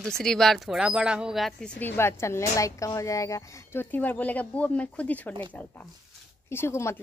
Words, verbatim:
दूसरी बार थोड़ा बड़ा होगा, तीसरी बार चलने लायक का हो जाएगा, चौथी बार बोलेगा बू अब मैं खुद ही छोड़ने चलता हूँ, किसी को मत